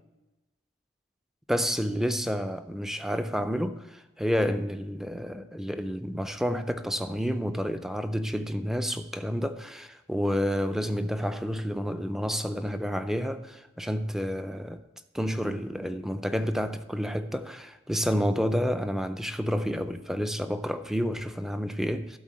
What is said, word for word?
بس اللي لسه مش عارف أعمله هي إن ال- ال- المشروع محتاج تصاميم وطريقة عرض تشد الناس والكلام ده، و- ولازم يدفع فلوس للمن- للمنصة اللي أنا هبيع عليها عشان ت- تنشر ال- المنتجات بتاعتي في كل حتة. لسه الموضوع ده أنا ما عنديش خبرة فيه أوي، فلسه بقرأ فيه وأشوف أنا هعمل فيه إيه.